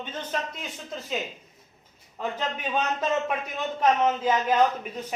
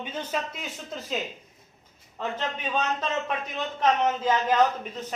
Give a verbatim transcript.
विद्युत शक्ति सूत्र से, और जब विभवांतर और प्रतिरोध का मान दिया गया हो तो विद्युत